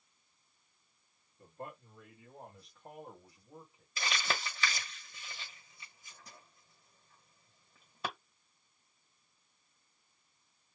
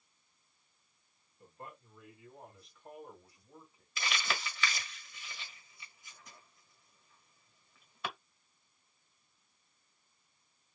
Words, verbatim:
The button radio on his collar was working.